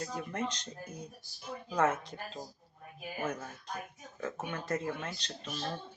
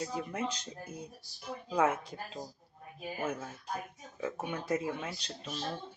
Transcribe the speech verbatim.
менше і лайків, то ой, лайків, коментарів менше, тому